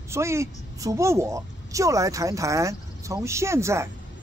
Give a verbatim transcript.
所以主播我就来谈谈从现在